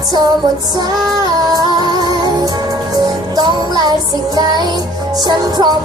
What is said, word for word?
เธอหมดใจต้องแลกสิ่งไหนฉันพร้อม